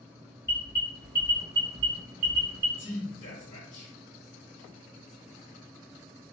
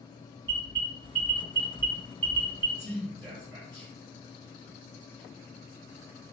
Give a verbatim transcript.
Team Deathmatch.